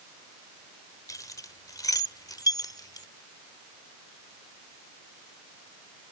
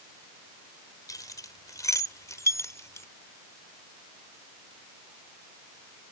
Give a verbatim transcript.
(no speech)